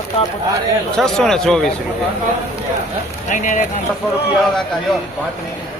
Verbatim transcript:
છસો ને ચોવીસ રૂપિયા.